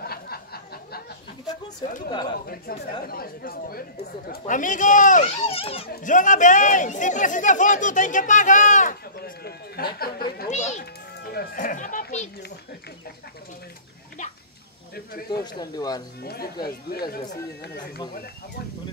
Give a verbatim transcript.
Amigo, joga bem. Se precisa foto, tem que pagar. Itu harus ambil warna. Ini gas dulu, gas ini kan.